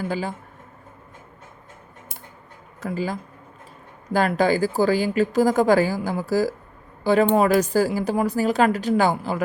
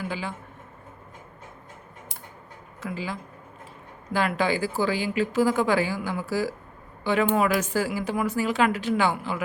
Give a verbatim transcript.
ഉണ്ടല്ലോ, കണ്ടില്ല? ഇതാണ് കേട്ടോ, ഇത് കൊറിയൻ ക്ലിപ്പ് എന്നൊക്കെ പറയും. നമുക്ക് ഓരോ മോഡൽസ്, ഇങ്ങനത്തെ മോഡൽസ് നിങ്ങൾ കണ്ടിട്ടുണ്ടാവും ഓൾറെഡി.